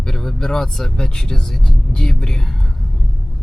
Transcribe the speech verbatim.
Теперь выбираться опять через эти дебри.